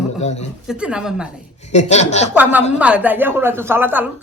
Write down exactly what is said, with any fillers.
这这那么慢嘞？挂嘛慢的，然后了就烧了大。